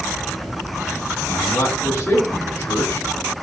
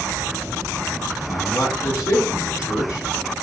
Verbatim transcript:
I'm not just sitting in the church.